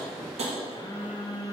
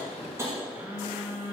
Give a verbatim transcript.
(no speech)